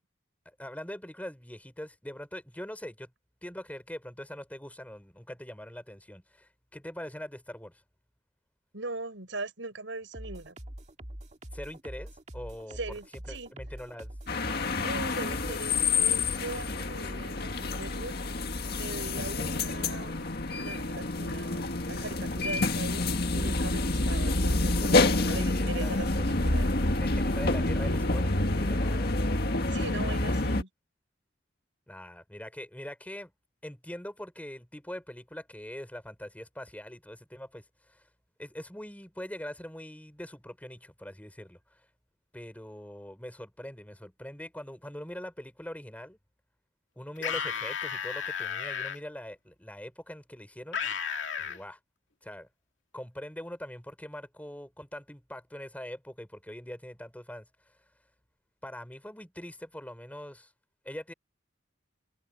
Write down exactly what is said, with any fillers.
Hablando de películas viejitas, de pronto, yo no sé, yo tiendo a creer que de pronto esas no te gustan o nunca te llamaron la atención. ¿Qué te parecen las de Star Wars? No, ¿sabes? Nunca me he visto ninguna. ¿Cero interés o Serio, porque sí. simplemente no las... Cero interés. Yo me veía una, una, una caricatura de Star Wars y nunca me gustaba. Me refiero a las cosas. de la Guerra de los Clones? Sí, una vaina así. Nada, mira que, mira que entiendo porque el tipo de película que es, la fantasía espacial y todo ese tema, pues es, es muy, puede llegar a ser muy de su propio nicho, por así decirlo. Pero me sorprende, me sorprende cuando, cuando uno mira la película original, uno mira los efectos y todo lo que tenía, y uno mira la, la época en que le hicieron, y guau, o sea, comprende uno también por qué marcó con tanto impacto en esa época y por qué hoy en día tiene tantos fans. Para mí fue muy triste, por lo menos, ella tiene